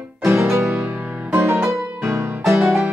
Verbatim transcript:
(no speech)